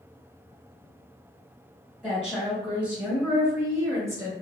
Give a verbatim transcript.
That child grows younger every year instead of